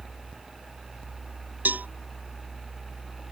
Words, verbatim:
(no speech)